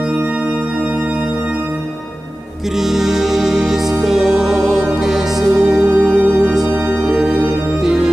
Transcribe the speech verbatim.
Cristo.